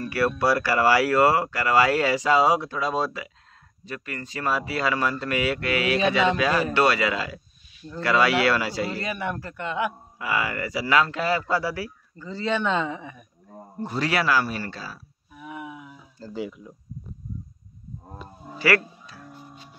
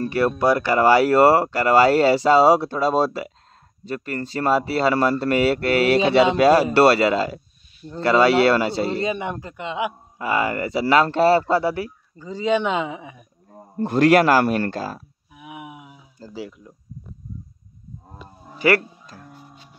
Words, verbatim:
इनके ऊपर कार्रवाई हो, कार्रवाई ऐसा हो कि थोड़ा बहुत जो पेंशन आती है हर मंथ में एक एक हजार रुपया दो हजार आए। कार्रवाई ये होना चाहिए। नाम का हाँ, अच्छा नाम क्या है आपका दादी? घुरिया नाम, घुरिया नाम है इनका, देख लो। ठीक।